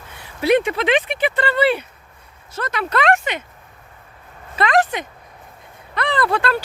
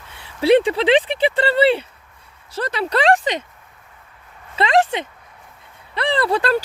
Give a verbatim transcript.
Блін, ти подивись, скільки трави. Що там, карси? Карси? А, бо там